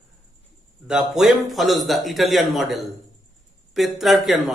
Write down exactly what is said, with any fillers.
The poem follows the Italian model, Petrarchian model.